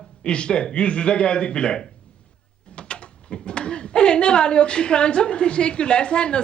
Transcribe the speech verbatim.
İşte yüz yüze geldik bile. Ne var ne yok Şükrancığım? Teşekkürler. Sen nasılsın?